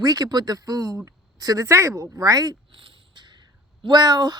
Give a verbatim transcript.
we can put the food to the table, right? Well,